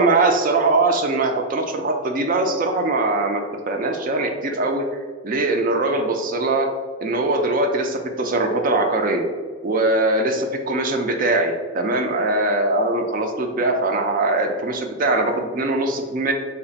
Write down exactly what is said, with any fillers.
معاه الصراحه اه عشان ما يحطناش في الحطه دي. لا الصراحه ما ما اتفقناش يعني كتير قوي. ليه؟ ان الراجل بص لها ان هو دلوقتي لسه في التصرفات العقاريه ولسه في الكوميشن بتاعي. تمام، آه انا لما خلصت البيع فانا ه- الكوميشن بتاعي انا باخد اتنين ونص في المية.